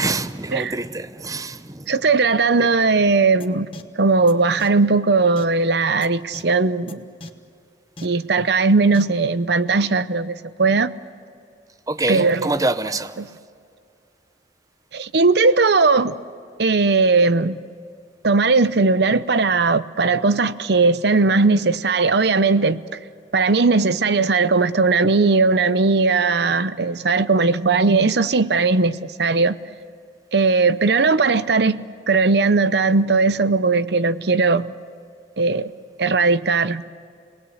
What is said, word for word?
Es muy triste. Yo estoy tratando de como bajar un poco la adicción y estar cada vez menos en pantallas lo que se pueda. Ok, pero ¿cómo te va con eso? Intento eh, tomar el celular para, para cosas que sean más necesarias. Obviamente, para mí es necesario saber cómo está un amigo, una amiga, eh, saber cómo le fue a alguien. Eso sí, para mí es necesario. Eh, pero no para estar scrolleando tanto, eso como que, que lo quiero eh, erradicar.